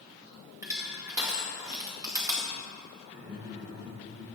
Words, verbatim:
(no speech)